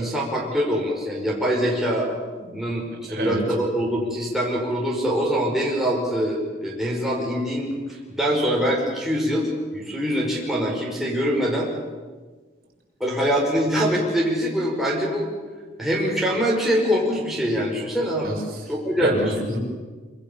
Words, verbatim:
İnsan faktörü de olması, yani yapay zekanın evet. olduğu bir sistemde kurulursa o zaman denizaltı, denizin altı indiğinden sonra belki iki yüz yıl su yüzüne çıkmadan, kimseye görünmeden hayatını idame ettirebilecek. Bence bu hem mükemmel bir şey hem korkunç bir şey yani. Düşünsene abi. Çok güzel bir şey.